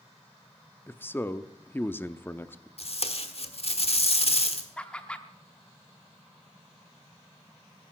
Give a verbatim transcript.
If so, he was in for an expedition.